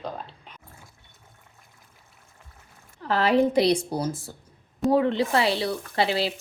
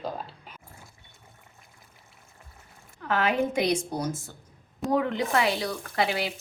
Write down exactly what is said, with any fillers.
వేసుకోవాలి. Oil three spoons, మూడు ఉల్లిపాయలు, కరివేపాకు,